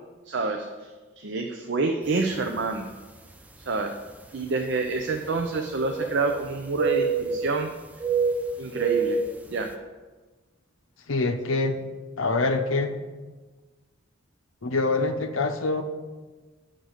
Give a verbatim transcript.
¿sabes? ¿Qué fue eso, hermano? ¿Sabes? Y desde ese entonces solo se ha creado como un muro de distinción increíble, ya. Sí, es que, a ver, es que yo en este caso